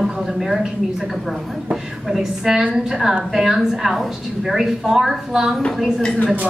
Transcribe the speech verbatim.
called American Music Abroad, where they send uh, bands out to very far-flung places in the globe.